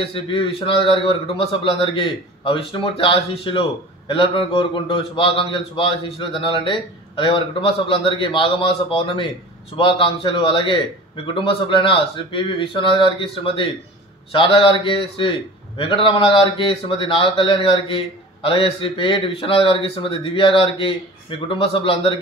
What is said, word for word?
Shri P Vishwanath గారికి వారి కుటుంబ సభ్యులందరికీ ఆ విష్ణుమూర్తి ఆశీస్సులు ఎల్లరికీ కోరుకుంటూ శుభాకాంక్షలు శుభాశీస్సులు ధనాలండి. అలాగే వారి కుటుంబ సభ్యులందరికీ మాఘమాస పౌర్ణమి శుభాకాంక్షలు. అలాగే మీ కుటుంబ సభ్యులైన శ్రీ పివి విశ్వనాథ్ గారికి, శ్రీమతి శారద గారికి, శ్రీ వెంకటరమణ గారికి, శ్రీమతి నాగ కళ్యాణ్ గారికి, అలాగే శ్రీ పేటి విశ్వనాథ్ గారికి, శ్రీమతి దివ్య గారికి, మీ కుటుంబ సభ్యులందరికీ